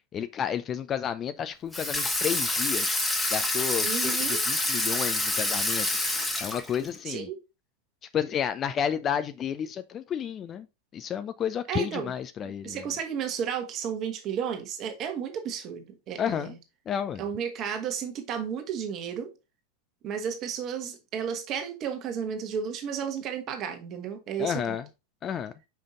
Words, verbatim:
Ele, ele fez um casamento, acho que foi um casamento de três dias. Gastou cerca de vinte milhões no casamento. É uma coisa assim. Sim. Tipo assim, na realidade dele, isso é tranquilinho, né? Isso é uma coisa ok é, então, demais pra ele. Você né? consegue mensurar o que são vinte milhões? É, é muito absurdo. É, uhum. é, é, é um mercado, assim, que dá muito dinheiro, mas as pessoas, elas querem ter um casamento de luxo, mas elas não querem pagar, entendeu? É esse uhum. o ponto. Uhum.